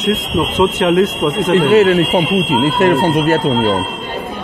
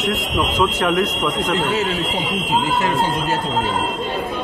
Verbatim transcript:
Noch Sozialist, was ist er denn? Ich rede nicht von Putin, ich rede von Sowjetunion.